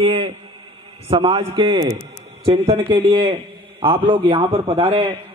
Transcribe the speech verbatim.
समाज के चिंतन के लिए आप लोग यहाँ पर पधारे।